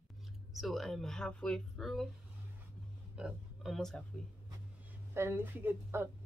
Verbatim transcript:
So I'm halfway through, well, almost halfway. Finally figured out